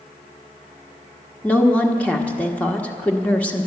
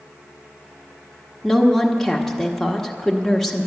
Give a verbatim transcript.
No one cat, they thought, could nurse and